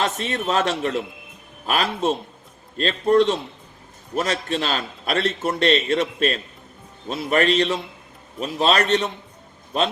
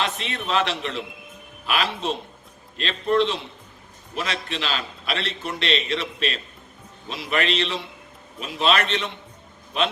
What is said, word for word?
ஆசீர்வாதங்களும் அன்பும் எப்பொழுதும் உனக்கு நான் அருளிக்கொண்டே இருப்பேன். உன் வழியிலும் உன் வாழ்விலும்